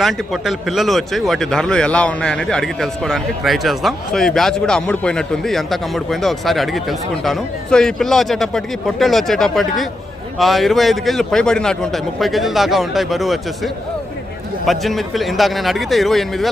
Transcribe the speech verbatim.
ఇలాంటి పొట్టెలు పిల్లలు వచ్చాయి, వాటి ధరలు ఎలా ఉన్నాయి అనేది అడిగి తెలుసుకోవడానికి ట్రై చేద్దాం. సో ఈ బ్యాచ్ కూడా అమ్ముడుపోయినట్టుంది, ఎంత అమ్ముడుపోయిందో ఒకసారి అడిగి తెలుసుకుంటాను. సో ఈ పిల్ల వచ్చేటప్పటికి పొట్టెలు వచ్చేటప్పటికి ఇరవై ఐదు కేజీలు పైబడినట్టు ఉంటాయి, ముప్పై కేజీల దాకా ఉంటాయి బరువు వచ్చేసి. పద్దెనిమిది పిల్ల ఇందాక నేను అడిగితే ఇరవై ఎనిమిది